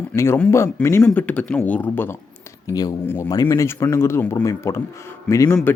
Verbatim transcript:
நீங்கள் ரொம்ப minimum bed பார்த்தீங்கன்னா ஒரு ரூபா தான். நீங்கள் உங்கள் மணி மேனேஜ்மெண்ட்டுங்கிறது ரொம்ப ரொம்ப இம்பார்ட்டன்ட். Minimum bed